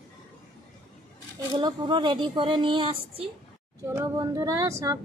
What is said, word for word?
এগুলো পুরো রেডি করে নিয়ে আসছি। চলো বন্ধুরা, সব